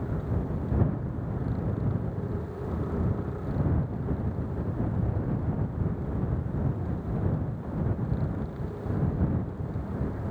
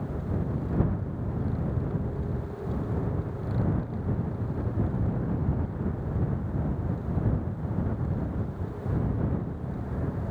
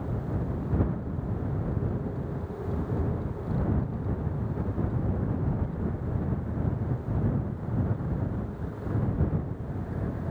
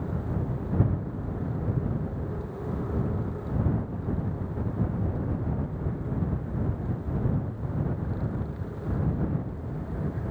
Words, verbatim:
(no speech)